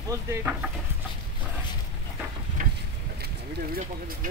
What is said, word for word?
post दे video video पकड़